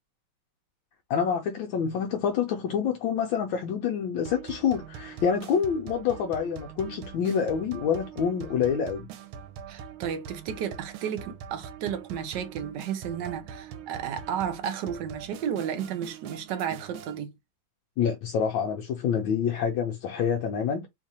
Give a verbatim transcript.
انا مع فكره ان فت- فتره الخطوبه تكون مثلا في حدود الست شهور، يعني تكون مده طبيعيه، ما تكونش طويله قوي ولا تكون قليله قوي. طيب تفتكر اختلق اختلق مشاكل بحيث ان انا آه، اعرف اخره في المشاكل، ولا انت مش مش تبع الخطة دي؟ لا بصراحه انا بشوف ان دي حاجه مش صحيه تماما.